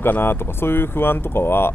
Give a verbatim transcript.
かなとか、そういう不安とかは